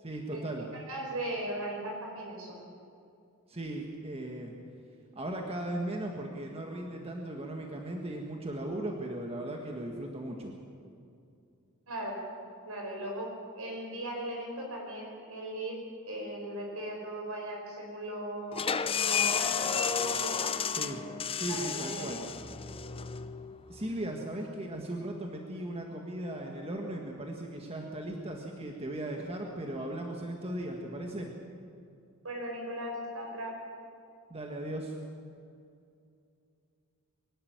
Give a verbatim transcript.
Sí, ¿Qué, qué total. cargas de organizar también eso? Sí, eh, ahora cada vez menos porque no rinde tanto económicamente y es mucho laburo, pero la verdad que lo disfruto mucho. Claro, claro. Y luego el día del evento también el ir, el ver que todo vaya según lo, lo planeado, ¿no? Sí, sí, sí, tal cual. Silvia, ¿sabés que hace un rato metí una comida en el horno y me parece que ya está lista, así que te voy a dejar, pero hablamos en estos días, ¿te parece? Recuerdo, Nicolás, hasta otra. Dale, adiós.